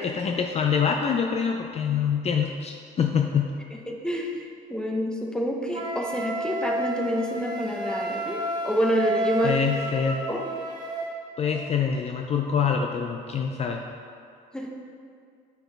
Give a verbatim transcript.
Esta gente es fan de Batman, yo creo, porque no entiendo. Bueno, supongo que, o será que Batman también es una palabra árabe, o bueno, en el idioma Puede ser, turco. puede ser en el idioma turco algo, pero quién sabe.